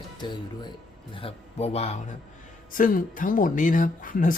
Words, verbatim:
เจออยู่ด้วยนะครับวาวๆนะครับซึ่งทั้งหมดนี้นะครับคุณ